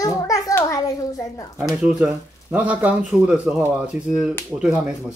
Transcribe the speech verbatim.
那时候我还没出生呢，还没出生。然后他刚出的时候啊，其实我对他没什么